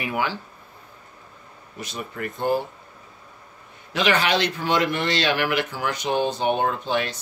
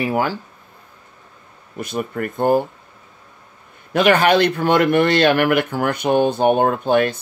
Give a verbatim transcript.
one, which looked pretty cool. Another highly promoted movie. I remember the commercials all over the place.